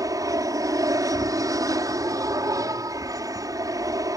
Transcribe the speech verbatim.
(no speech)